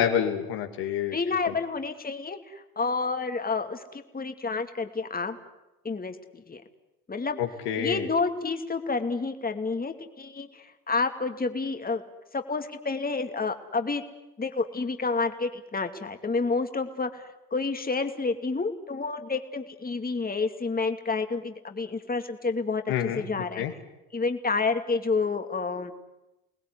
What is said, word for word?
Reliable होना चाहिए बिल्कुल। रिलायबल होने चाहिए और अ, उसकी पूरी जाँच करके आप इन्वेस्ट कीजिए। मतलब ओके। ये दो चीज़ तो करनी ही करनी है क्योंकि आप जब भी अ, सपोज़ कि पहले अ, अभी देखो ईवी का मार्केट इतना अच्छा है, तो मैं मोस्ट ऑफ कोई शेयर्स लेती हूँ, तो वो देखती हूँ कि ईवी है, सीमेंट का है क्योंकि अभी इंफ्रास्ट्रक्चर भी बहुत हुँ, अच्छे से हुँ, जा रहा है। ओके। इवन टायर के जो अ